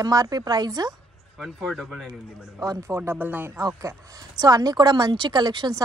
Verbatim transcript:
MRP price one four double nine ఉంది madam. One four double nine okay. So అన్నీ కూడా మంచి collections